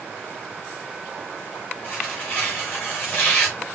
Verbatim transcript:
(no speech)